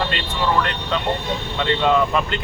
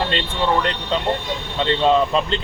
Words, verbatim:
మేము కూడా రోడ్ ఎక్కుతాము. మరి పబ్లిక్